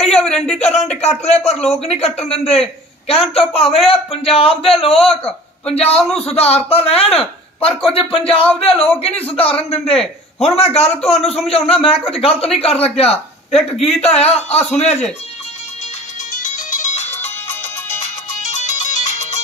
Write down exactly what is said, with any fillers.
वरंडी तरह कट ले पर लोग नहीं कट्टन देंदे। कहण तो भावे पंजाब दे लोग पंजाब नूं सुधार तां लैण पर कुछ पंजाब दे लोग ही नहीं सुधारन दिंदे। हुण मैं गल तुहानूं समझाउणा, मैं कुछ गलत नहीं कर लग्या। एक गीत आया आ सुनिया जे।